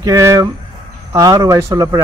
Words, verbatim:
ആറ് വയസ്സുള്ളപ്പോഴാണ്